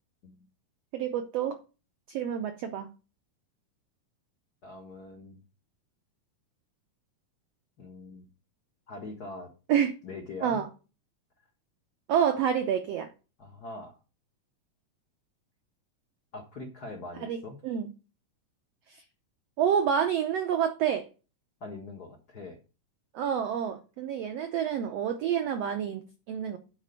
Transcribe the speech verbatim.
그리고 또 질문 맞춰봐. 다음은 음, 다리가 네 개야? 어, 어, 다리 네 개야. 아하, 아프리카에 많이 다리, 있어? 응. 오, 많이 있는 것 같아. 많이 있는 것 같아. 어, 어. 근데 얘네들은 어디에나 많이 있, 있는 거.